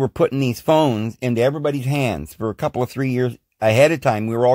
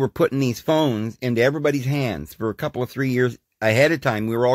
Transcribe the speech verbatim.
we're putting these phones into everybody's hands for a couple of three years ahead of time. We were all